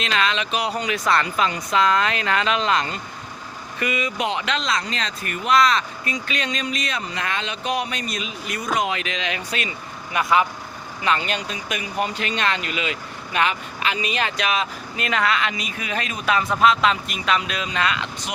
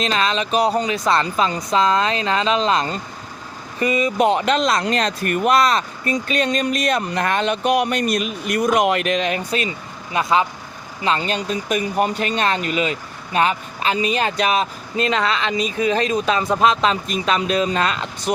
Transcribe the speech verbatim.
นี่นะแล้วก็ห้องโดยสารฝั่งซ้ายนะด้านหลังคือเบาะด้านหลังเนี่ยถือว่าเกลี้ยงๆเลี่ยมๆนะฮะแล้วก็ไม่มีริ้วรอยใดๆทั้งสิ้นนะครับหนังยังตึงๆพร้อมใช้งานอยู่เลยนะครับอันนี้อาจจะนี่นะฮะอันนี้คือให้ดูตามสภาพตามจริงตามเดิมนะฮะ